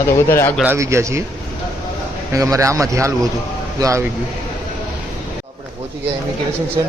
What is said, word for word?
તો વધારે આગળ આવી ગયા છીએ કારણ કે મારે આમાંથી હાલવું હતું. જો આવી ગયું આપણે પહોંચી ગયા ઇમિગ્રેશન સેન્ટર.